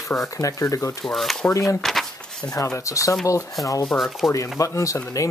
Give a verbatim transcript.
for our connector to go to our accordion and how that's assembled, and all of our accordion buttons and the name